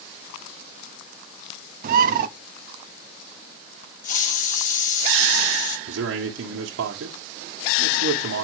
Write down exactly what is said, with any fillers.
Is there anything in this pocket? Let's look tomorrow.